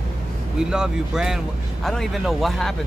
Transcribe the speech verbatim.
We love you, Brand. I don't even know what happened.